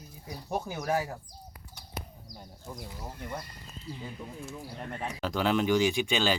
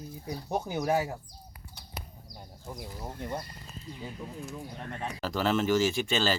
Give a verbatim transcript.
ถึงหกนิ้วได้ครับทำไมล่ะหกนิ้วหกนิ้ววะตัวนั้นมันอยู่ที่สิบเซนเลย